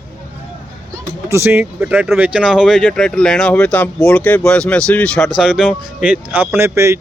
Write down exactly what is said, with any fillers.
ਤੁਸੀਂ ਟਰੈਕਟਰ ਵੇਚਣਾ ਹੋਵੇ ਜਾਂ ਟਰੈਕਟਰ ਲੈਣਾ ਹੋਵੇ ਤਾਂ ਬੋਲ ਕੇ ਵੌਇਸ ਮੈਸੇਜ ਵੀ ਛੱਡ ਸਕਦੇ ਹੋ। ਇਹ ਆਪਣੇ ਪੇਜ